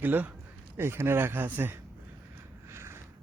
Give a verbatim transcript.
এগুলো এইখানে রাখা আছে।